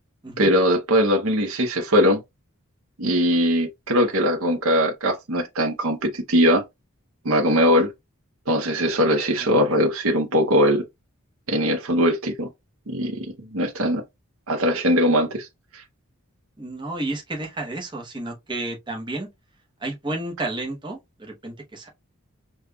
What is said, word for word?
pero después del dos mil dieciséis se fueron y creo que la CONCACAF no es tan competitiva como la Conmebol, entonces eso les hizo reducir un poco el, el nivel futbolístico y no es tan atrayente como antes. No, y es que deja de eso, sino que también hay buen talento de repente que sale.